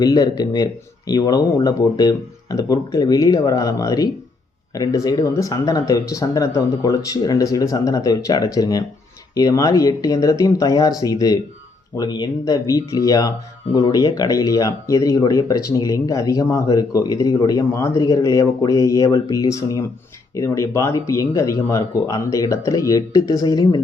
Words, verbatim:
வில்லருக்கு நேர் இவ்வளவும் உள்ளே போட்டு அந்த பொருட்கள் வெளியில் வராத மாதிரி ரெண்டு சைடு வந்து சந்தனத்தை வச்சு சந்தனத்தை வந்து குழச்சி ரெண்டு சைடு சந்தனத்தை வச்சு அடைச்சிருங்க. இது மாதிரி எட்டு எந்திரத்தையும் தயார் செய்து உங்களுக்கு எந்த வீட்லையா உங்களுடைய கடையிலையா எதிரிகளுடைய பிரச்சனைகள் எங்கே அதிகமாக இருக்கோ, எதிரிகளுடைய மாந்திரிகர்கள் ஏவக்கூடிய ஏவல் பில்லி சுனியம் இதனுடைய பாதிப்பு எங்கே அதிகமாக இருக்கோ அந்த இடத்துல எட்டு திசையிலையும்